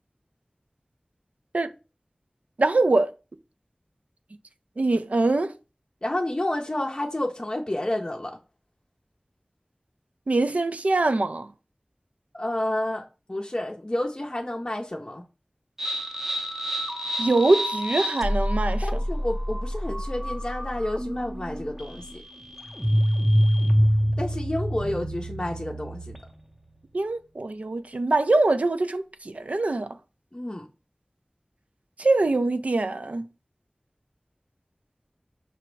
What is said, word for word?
这，然后我，你嗯，然后你用了之后，它就成为别人的了。明信片吗？呃，不是，邮局还能卖什么？邮局还能卖什么？但是我我不是很确定加拿大邮局卖不卖这个东西，但是英国邮局是卖这个东西的。英国邮局卖，用了之后就成别人的了。嗯，这个有一点。